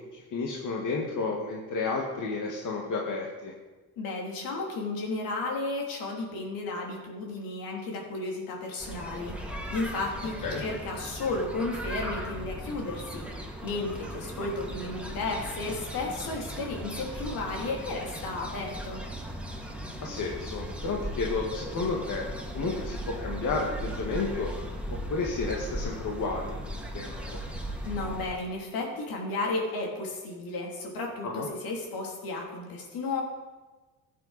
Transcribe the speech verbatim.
ci finiscono dentro mentre altri restano più aperti? Beh, diciamo che in generale ciò dipende da abitudini e anche da curiosità personali. Infatti chi Okay. cerca solo conferme tende a chiudersi, mentre chi ascolta opinioni diverse spesso ha esperienze più varie e resta aperto. Ha senso, però ti chiedo, secondo te comunque si può cambiare atteggiamento oppure si resta sempre uguali? No, beh, in effetti cambiare è possibile, soprattutto se Ah, si è esposti a contesti nuovi